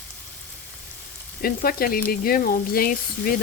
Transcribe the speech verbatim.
Une fois que les légumes ont bien sué